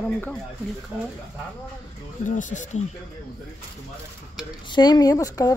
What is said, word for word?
का लिखा हुआ है सेम ही है, बस कलर